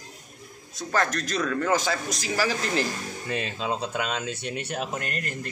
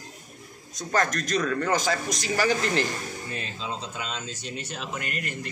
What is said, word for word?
Sumpah jujur demi Allah saya pusing banget ini. Nih kalau keterangan di sini sih akun ini dihentikan.